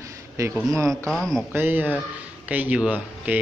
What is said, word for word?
thì cũng có một cái cây dừa kìa